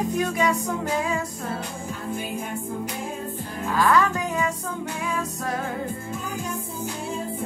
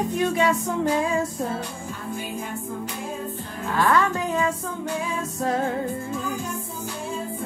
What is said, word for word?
If you got some answers, I may have some answers. I may have some answers. I got some answers.